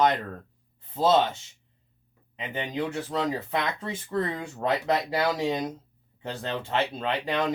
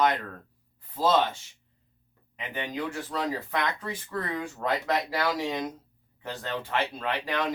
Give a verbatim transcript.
slider, flush, and then you'll just run your factory screws right back down in, because they'll tighten right down